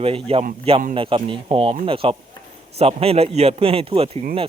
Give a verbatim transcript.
ไว้ยำยำนะครับนี่หอมนะครับสับให้ละเอียดเพื่อให้ทั่วถึงนะ